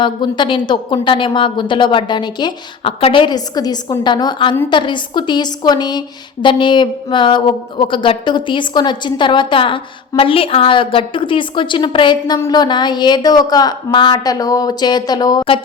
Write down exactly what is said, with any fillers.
గుంత నేను తొక్కుంటానేమో ఆ గుంతలో పడ్డానికి, అక్కడే రిస్క్ తీసుకుంటాను. అంత రిస్క్ తీసుకొని దాన్ని ఒక గట్టుకు తీసుకొని వచ్చిన తర్వాత మళ్ళీ ఆ గట్టుకు తీసుకొచ్చిన ప్రయత్నంలోన ఏదో ఒక మాటలో చేతలో